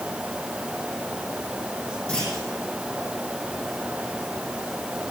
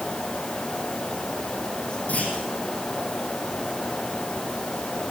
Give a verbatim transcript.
(no speech)